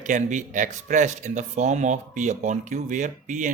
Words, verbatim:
can be expressed in the form of P upon Q, where P and